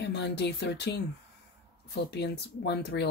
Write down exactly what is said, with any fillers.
I'm on day thirteen, Philippians one, three,